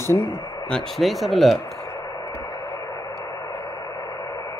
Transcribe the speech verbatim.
Actually, let's have a look.